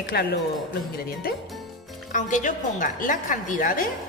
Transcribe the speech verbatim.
mezclar los, los ingredientes. Aunque yo os ponga las cantidades,